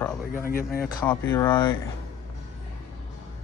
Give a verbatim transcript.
Probably gonna get me a copyright.